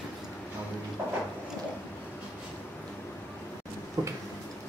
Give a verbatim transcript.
Okay.